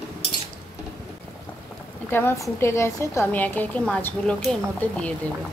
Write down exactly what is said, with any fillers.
এটা আমার ফুটে গেছে, তো আমি একে একে মাছগুলোকে এর মধ্যে দিয়ে দেবো।